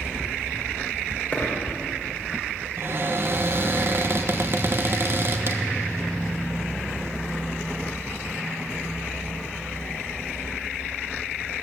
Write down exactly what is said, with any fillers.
(no speech)